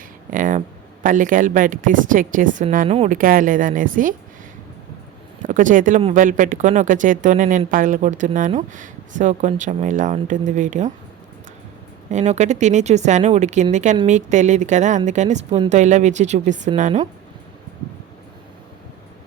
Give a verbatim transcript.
పల్లికాయలు బయటకు తీసి చెక్ చేస్తున్నాను ఉడికాయ లేదనేసి. ఒక చేతిలో మొబైల్ పెట్టుకొని ఒక చేతితోనే నేను పగల కొడుతున్నాను. సో కొంచెం ఇలా ఉంటుంది వీడియో. నేను ఒకటి తిని చూశాను ఉడికింది, కానీ మీకు తెలియదు కదా, అందుకని స్పూన్తో ఇలా విరిచి చూపిస్తున్నాను.